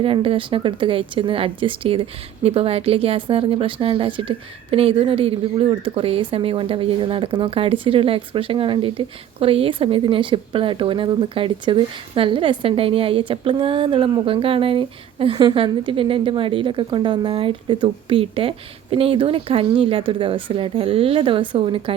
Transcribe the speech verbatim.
രണ്ട് കഷ്ണമൊക്കെ എടുത്ത് കഴിച്ചൊന്ന് അഡ്ജസ്റ്റ് ചെയ്ത് ഇനിയിപ്പോൾ വയറ്റിൽ ഗ്യാസ് നിറഞ്ഞ പ്രശ്നം ഉണ്ടാച്ചിട്ട് പിന്നെ ഇതിനൊരു ഇരുമ്പിപ്പുളി കൊടുത്ത് കുറേ സമയം കൊണ്ട് വയ്യ നടക്കുന്നു. കടിച്ചിട്ടുള്ള എക്സ്പ്രഷൻ കാണേണ്ടിയിട്ട് കുറേ സമയത്തിന് ശേഷം ഇപ്പോഴാട്ടോ ഓനതൊന്ന് കടിച്ചത്. നല്ല രസമുണ്ടായിനി അയ്യ ചപ്പളങ്ങ എന്നുള്ള മുഖം കാണാൻ. എന്നിട്ട് പിന്നെ എൻ്റെ മടിയിലൊക്കെ കൊണ്ട് ഒന്നായിട്ട് തുപ്പിയിട്ടേ. പിന്നെ ഇതുവിന് കഞ്ഞിയില്ലാത്തൊരു ദിവസമില്ല കേട്ടോ, എല്ലാ ദിവസവും ഓന്